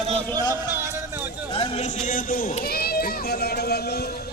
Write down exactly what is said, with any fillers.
Time waste చేయొద్దు. ఆడవాళ్ళు